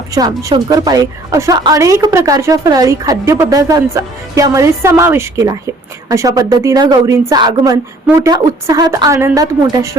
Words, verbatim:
गुलाबजाम, शंकरपाळे अशा अनेक प्रकारच्या फराळी खाद्यपदार्थांचा यामध्ये समावेश केला आहे। अशा पद्धतीने गौरींचं आगमन मोठ्या उत्साहात, आनंदात, मोठ्या